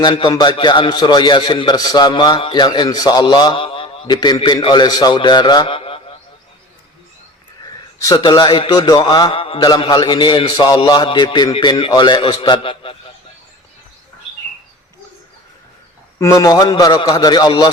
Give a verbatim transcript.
dengan pembacaan surah Yasin bersama yang insya Allah dipimpin oleh saudara. Setelah itu doa dalam hal ini insya Allah dipimpin oleh Ustadz. Memohon barakah dari Allah